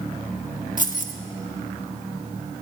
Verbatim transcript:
(no speech)